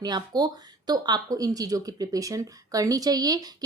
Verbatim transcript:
अपने आप को, तो आपको इन चीज़ों की प्रिपरेशन करनी चाहिए।